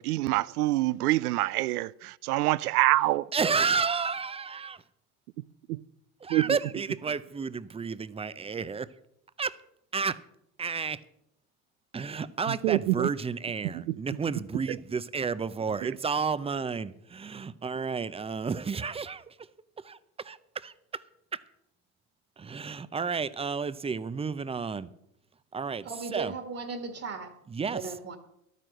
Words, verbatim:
eating my food, breathing my air. So I want you out. Eating my food and breathing my air. I like that virgin air. No one's breathed this air before. It's all mine. All right. Um, all right. Uh, let's see. We're moving on. All right. Oh, we so, did have one in the chat. Yes.